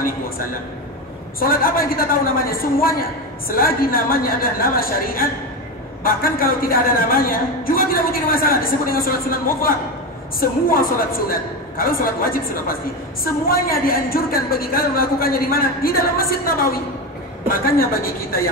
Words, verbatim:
alaihi wasallam. Salat apa yang kita tahu namanya? Semuanya. Selagi namanya adalah nama syariat, bahkan kalau tidak ada namanya juga tidak menjadi masalah, disebut dengan salat sunat mutlak. Semua salat sunat, kalau salat wajib sudah pasti, semuanya dianjurkan bagi kalian melakukannya di mana? Di dalam Masjid Nabawi. Makanya bagi kita yang